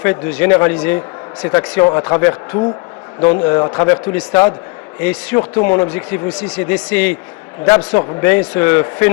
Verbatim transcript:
Le fait de généraliser cette action à travers tout, dans, euh, à travers tous les stades, et surtout mon objectif aussi c'est d'essayer d'absorber ce phénomène